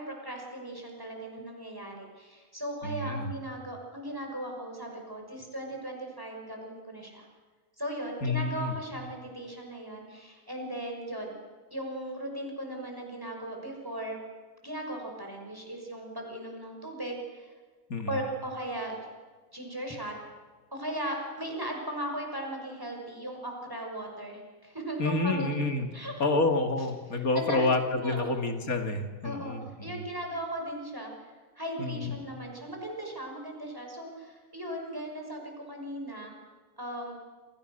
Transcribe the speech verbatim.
procrastination talaga na nangyayari. So, kaya ang Mm. ginaga ang ginagawa ko sabi ko this twenty twenty-five gagawin ko na siya. So, 'yun ginagawa ko Mm. siya meditation na 'yun and then 'yun, yung routine ko naman na ginagawa before, ginagawa ko pa rin which is yung pag-inom ng tubig or Mm. o kaya ginger shot o kaya may ina-add pa nga ako, eh, para maging healthy yung okra water kung Mm, familiar mm. Oo, oo, nag-o-okra Nala water din oo. ako minsan, eh. Oo, Mm, 'yun mm. ginagawa ko din siya, Mm. hydration naman siya, maganda siya maganda siya. So 'yun, gaya ng sabi ko kanina, um